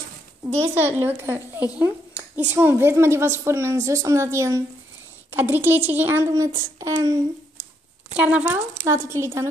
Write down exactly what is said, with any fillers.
deze leuke legging. Die is gewoon wit, maar die was voor mijn zus. Omdat die een K drie kleedje ging aandoen met um, carnaval. Laat ik jullie dan ook